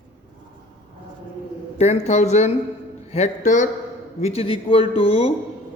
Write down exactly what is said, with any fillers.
ten thousand hectare, which is equal to